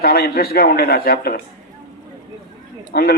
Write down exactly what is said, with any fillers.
చాలా ఇంట్రెస్ట్ గా ఉండేది ఆ చాప్టర్. అందులో